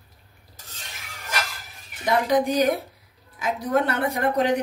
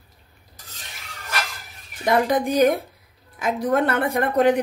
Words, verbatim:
ডালটা দিয়ে এক দুবার নাড়াচাড়া করে